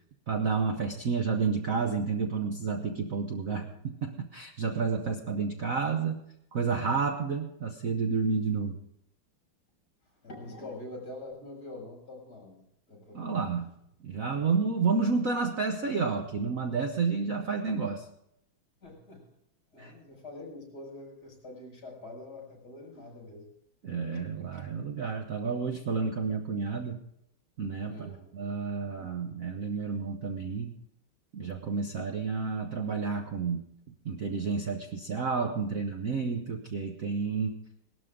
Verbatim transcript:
para dar uma festinha já dentro de casa, entendeu? Para não precisar ter que ir para outro lugar. Já traz a festa para dentro de casa, coisa rápida, tá cedo e dormir de novo. A música ao vivo até leva meu violão, toco lá. Olha lá, já vamos, vamos juntando as peças aí, ó, que numa dessas a gente já faz negócio. Eu falei, minha esposa, que esse tal de Chapada, ela vai ficar toda animada mesmo. É, lá é o lugar. Eu tava hoje falando com a minha cunhada, né, para É. ela, ela e meu irmão também já começarem a trabalhar com inteligência artificial, com treinamento, que aí tem